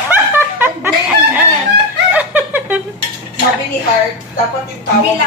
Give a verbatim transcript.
Sabi ni Art, dapat yung tawag